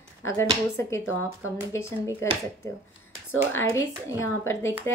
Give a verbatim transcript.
अगर हो सके तो आप कम्युनिकेशन भी कर सकते हो। सो आइरिस यहाँ पर देखते हैं